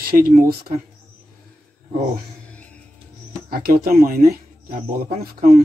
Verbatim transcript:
Cheio de mosca. Ó. Aqui é o tamanho, né? Da bola, para não ficar um